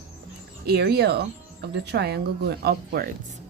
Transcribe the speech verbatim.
area of the triangle going upwards.